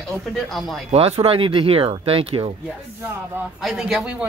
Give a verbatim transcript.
I opened it, I'm like... Well, that's what I need to hear. Thank you. Yes. Good job. Uh, I think everyone...